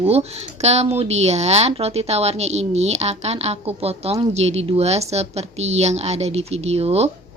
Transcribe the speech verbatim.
Kemudian roti tawarnya ini akan aku potong jadi dua seperti yang ada di video.